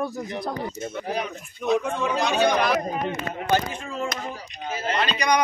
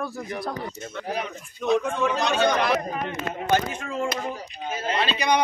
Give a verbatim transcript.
माणिक्य